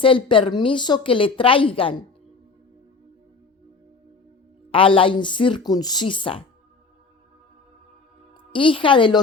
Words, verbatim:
el permiso que le traigan a la incircuncisa, hija de los